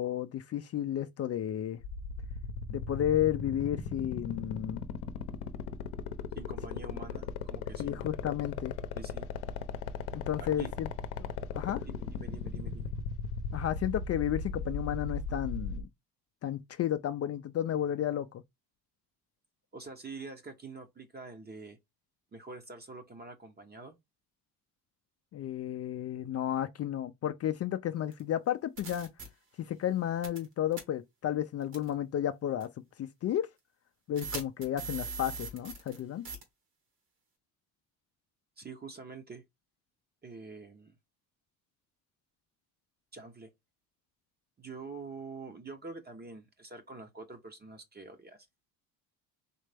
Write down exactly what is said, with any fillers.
difícil esto de, de poder vivir sin... sin compañía humana, como que sí, justamente. Sí, sí. Entonces, sí, ajá. Dime, dime, dime, dime, dime. Ajá, siento que vivir sin compañía humana no es tan, tan chido, tan bonito, entonces me volvería loco. O sea, sí dirías que aquí no aplica el de mejor estar solo que mal acompañado. Eh, no, aquí no, porque siento que es más difícil. Aparte, pues ya, si se caen mal todo, pues tal vez en algún momento ya por subsistir, ves como que hacen las paces, ¿no? ¿Se ayudan? Sí, justamente. Eh, chanfle. Yo, yo creo que también estar con las cuatro personas que odias.